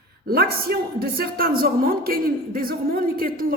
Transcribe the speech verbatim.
l'action de certaines hormones, des hormones qui